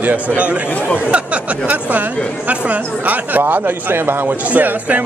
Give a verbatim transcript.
Yes, sir. That's fine. That's fine. I, well, I know you stand behind what you say. Yeah, I stand